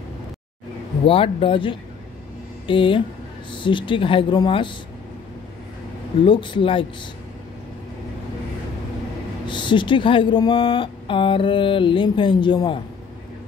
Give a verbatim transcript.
What does a cystic hygromas looks like? Cystic hygroma are lymphangioma